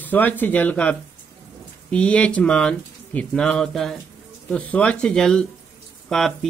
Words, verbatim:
स्वच्छ जल का पीएच मान कितना होता है? तो स्वच्छ जल का